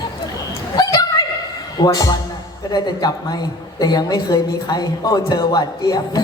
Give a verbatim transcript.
ไม่ได้วันวันน่ะก็ได้แต่จับไม้แต่ยังไม่เคยมีใครโอ้เจอหวานเจี๊ยบ